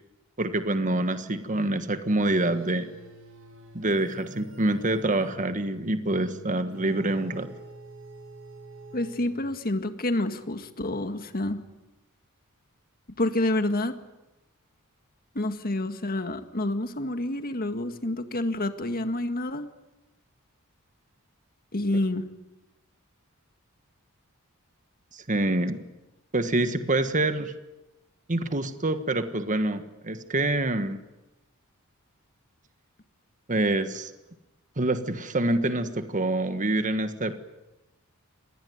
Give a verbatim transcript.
porque pues no nací con esa comodidad de, de dejar simplemente de trabajar y, y poder estar libre un rato. Pues sí, pero siento que no es justo, o sea, porque de verdad, no sé, o sea, nos vamos a morir y luego siento que al rato ya no hay nada. Y Sí, pues sí, sí puede ser injusto, pero pues bueno, es que pues, pues lastimosamente nos tocó vivir en esta